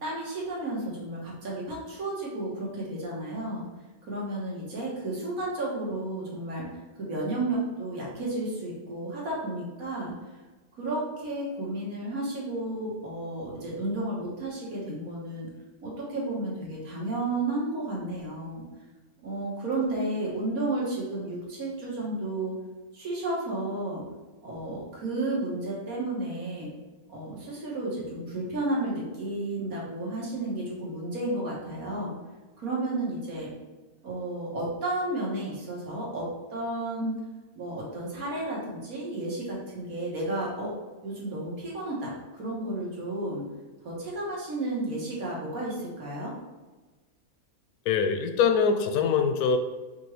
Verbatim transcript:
땀이 식으면서 정말 갑자기 확 추워지고 그렇게 되잖아요. 그러면은 이제 그 순간적으로 정말 그 면역력도 약해질 수 있고 하다 보니까 그렇게 고민을 하시고 어 이제 운동을 못 하시게 된 거는 어떻게 보면 되게 당연한 것 같네요. 어 그런데 운동을 지금 육칠 주 정도 쉬셔서 어 그 문제 때문에 어 스스로 이제 좀 불편함을 느낀다고 하시는 게 조금 문제인 것 같아요. 그러면은 이제 어 어떤 면에 있어서 어떤 뭐 어떤 사례라든지 예시 같은 게 '내가 어 요즘 너무 피곤하다.' 그런 거를 좀 더 체감하시는 예시가 뭐가 있을까요? 예. 일단은 가장 먼저